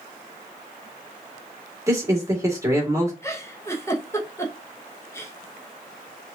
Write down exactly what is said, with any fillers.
This is the history of most...